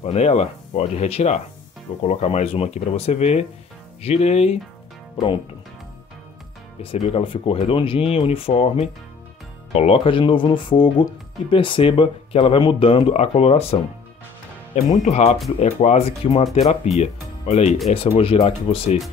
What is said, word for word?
panela, pode retirar. Vou colocar mais uma aqui para você ver. Girei, pronto. Percebeu que ela ficou redondinha, uniforme. Coloca de novo no fogo e perceba que ela vai mudando a coloração. É muito rápido, é quase que uma terapia. Olha aí, essa eu vou girar que você